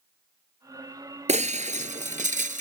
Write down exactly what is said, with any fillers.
(no speech)